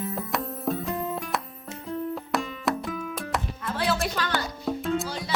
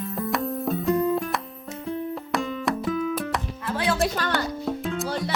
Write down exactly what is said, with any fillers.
Apa yang ke sana? Golda.